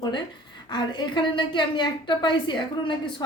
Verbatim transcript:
করে। আর এখানে নাকি আমি একটা পাইছি, এখনও নাকি